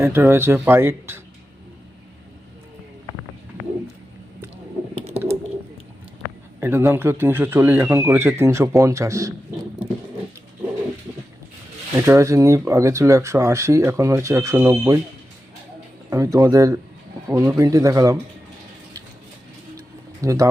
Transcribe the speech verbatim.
এটা রয়েছে পাইট, এটার দাম ছিল তিনশো চল্লিশ, এখন করেছে তিনশো পঞ্চাশ। এটা রয়েছে নিপ, আগে ছিল একশো আশি, এখন হয়েছে একশো নব্বই। আমি তোমাদের অন্য প্রিন্টই দেখালাম, দাম